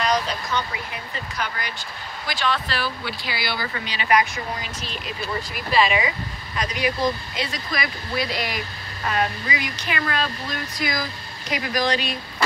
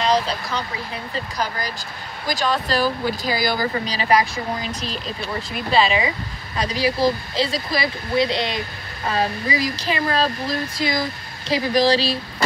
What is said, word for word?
miles of comprehensive coverage, which also would carry over from manufacturer warranty if it were to be better. Uh, the vehicle is equipped with a um, rear view camera, Bluetooth capability,